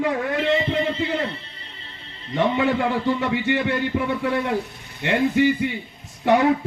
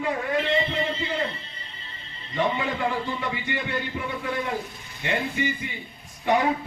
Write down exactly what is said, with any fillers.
ഓരോ പ്രവൃത്തികളും നമ്മൾ നടത്തുന്ന വിജയപേരി പ്രവർത്തനങ്ങൾ എൻ സി സി സ്കൗട്ട്